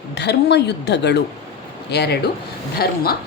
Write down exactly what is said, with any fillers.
ಧರ್ಮಯುದ್ಧಗಳು. ಎರಡು ಧರ್ಮ